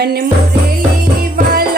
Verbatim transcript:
मन मुरली वाला